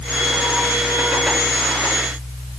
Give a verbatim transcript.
(no speech)